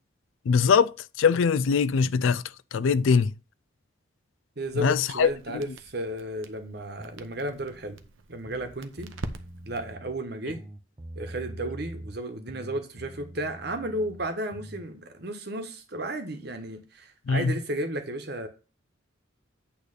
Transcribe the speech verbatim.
بالظبط، تشامبيونز ليج مش بتاخده، طب ايه الدنيا؟ بس يزود شويه. حاجة. انت عارف آه، لما لما جالها مدرب حلو، لما جالها كونتي، لا اول ما جه آه، خد الدوري وزود والدنيا ظبطت ومش عارف ايه وبتاع، عملوا بعدها موسم نص نص. طب عادي يعني، عادي، مم. لسه جايب لك يا باشا